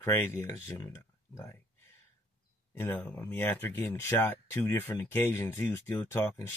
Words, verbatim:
crazy ass Gemini. Like, you know, I mean, after getting shot two different occasions, he was still talking shit.